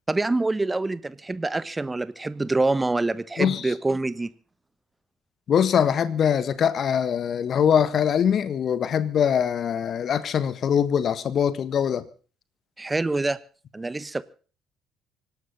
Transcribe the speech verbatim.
طب يا عم قول لي الأول، أنت بتحب أكشن ولا بتحب دراما ولا بتحب بص كوميدي؟ بص انا بحب ذكاء آه، اللي هو خيال علمي، وبحب آه، الاكشن والحروب والعصابات والجو ده. حلو ده. أنا لسه